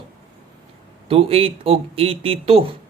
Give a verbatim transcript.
two eight og eighty-two.